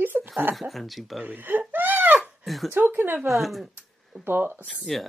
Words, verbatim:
Who's that? Angie Bowie. Ah! Talking of um, bots. Yeah.